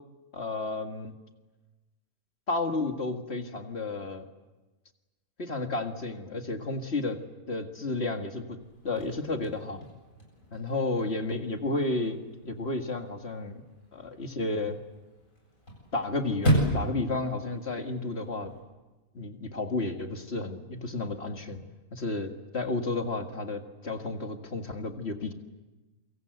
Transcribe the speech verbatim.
嗯，道路都非常的非常的干净，而且空气的的质量也是不呃也是特别的好，然后也没也不会也不会像好像呃一些打个比方打个比方，好像在印度的话，你你跑步也也不是很也不是那么的安全，但是在欧洲的话，它的交通都通常都有比